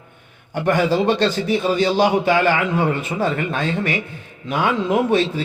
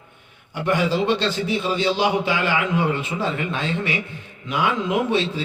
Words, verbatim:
அப்போ ஹஜ்ரத் அபூபக்கர் சித்திக் ரலியல்லாஹு தஆலா அன்ஹு அவர்கள் சொன்னார்கள், நாயகமே, நான் நோன்பு வைத்திருக்கிறேன்.